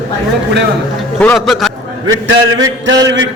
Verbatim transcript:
थोडं पुढे विठ्ठल विठ्ठल विठ्ठल